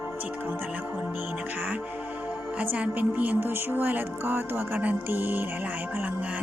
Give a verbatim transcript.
จิตของแต่ละคนดีนะคะอาจารย์เป็นเพียงตัวช่วยแล้วก็ตัวการันตีหลายๆพลังงาน